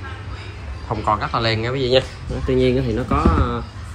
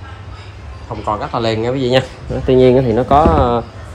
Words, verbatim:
không còn rất là liền nha quý vị nha. Tuy nhiên thì nó có